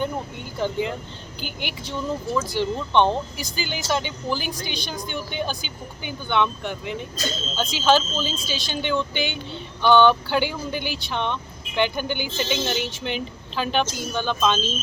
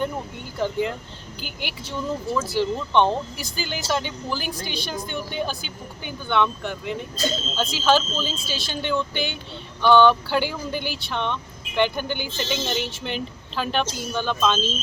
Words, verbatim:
ਨੂੰ ਅਪੀਲ ਕਰਦੇ ਹਾਂ ਕਿ ਇੱਕ ਜੂਨ ਨੂੰ ਵੋਟ ਜ਼ਰੂਰ ਪਾਓ। ਇਸ ਦੇ ਲਈ ਸਾਡੇ ਪੋਲਿੰਗ ਸਟੇਸ਼ਨਸ ਦੇ ਉੱਤੇ ਅਸੀਂ ਪੁਖਤੇ ਇੰਤਜ਼ਾਮ ਕਰ ਰਹੇ ਨੇ। ਅਸੀਂ ਹਰ ਪੋਲਿੰਗ ਸਟੇਸ਼ਨ ਦੇ ਉੱਤੇ ਖੜੇ ਹੋਣ ਦੇ ਲਈ ਛਾਂ, ਬੈਠਣ ਦੇ ਲਈ ਸਿਟਿੰਗ ਅਰੇਂਜਮੈਂਟ, ਠੰਡਾ ਪੀਣ ਵਾਲਾ ਪਾਣੀ,